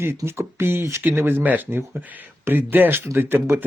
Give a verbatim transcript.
ні копійки не візьмеш, ні... прийдеш туди, там